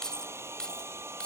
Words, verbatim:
(no speech)